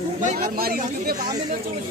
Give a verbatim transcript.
আর মারি